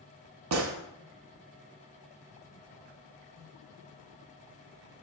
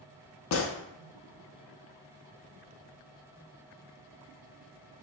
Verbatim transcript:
(no speech)